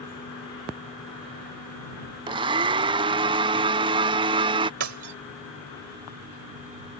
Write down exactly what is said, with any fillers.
(no speech)